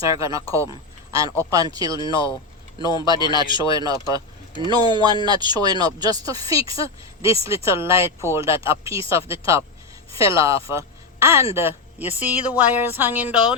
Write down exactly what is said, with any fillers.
are gonna come, and up until now nobody not showing up. No one not showing up just to fix this little light pole that a piece of the top fell off. And you see the wires hanging down?